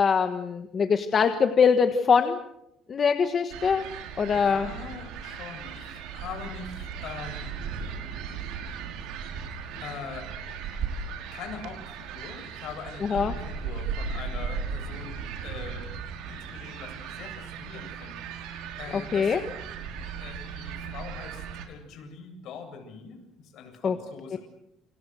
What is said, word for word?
ähm, eine Gestalt gebildet von der Geschichte? Oder? Schon. Aber nicht, ähm, äh, keine Hauptfigur. Ich habe eine Aha. Hauptfigur von einer Person, äh, die das noch sehr faszinierend finde. Äh, Okay. das, äh, die Frau heißt äh, Julie Daubeny, ist eine Okay. Franzosin.